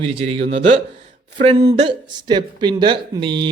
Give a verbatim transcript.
വിരിച്ചിരിക്കുന്നത്. Front സ്റ്റെപ്പിൻ്റെ നീളം